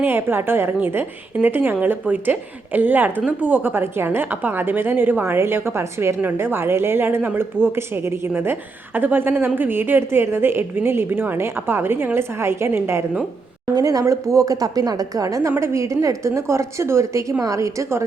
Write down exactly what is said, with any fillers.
ആയപ്പോഴാട്ടോ ഇറങ്ങിയത്. എന്നിട്ട് ഞങ്ങൾ പോയിട്ട് എല്ലായിടത്തുനിന്നും പൂവൊക്കെ പറിക്കുകയാണ്. അപ്പോൾ ആദ്യമേ തന്നെ ഒരു വാഴയിലൊക്കെ പറിച്ച് വരുന്നുണ്ട്. വാഴയിലയിലാണ് നമ്മൾ പൂവൊക്കെ ശേഖരിക്കുന്നത്. അതുപോലെ തന്നെ നമുക്ക് വീഡിയോ എടുത്ത് തരുന്നത് എഡ്വിനും ലിബിനും ആണ്. അപ്പോൾ അവർ ഞങ്ങളെ സഹായിക്കാനുണ്ടായിരുന്നു. അങ്ങനെ നമ്മൾ പൂവൊക്കെ തപ്പി നടക്കുകയാണ്. നമ്മുടെ വീടിൻ്റെ അടുത്തുനിന്ന് കുറച്ച് ദൂരത്തേക്ക് മാറിയിട്ട് കുറച്ച്